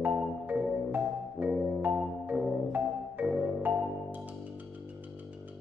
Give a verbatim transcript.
(no speech)